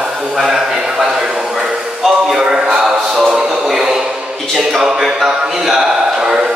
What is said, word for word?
Kuha natin ang turnover of your house. So, ito po yung kitchen countertop nila or